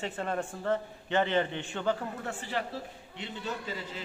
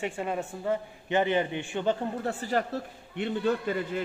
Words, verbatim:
seksen arasında yer yer değişiyor. Bakın burada sıcaklık yirmi dört dereceye